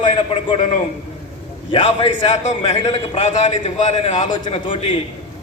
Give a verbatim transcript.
అయినప్పుడు కూడాను యాభై శాతం మహిళలకు ప్రాధాన్యత ఇవ్వాలనే ఆలోచనతోటి